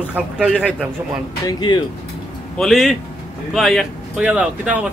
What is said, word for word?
খালটা খাইতাম সমান। Thank you. বলি কয়া কয়া দাও কিতা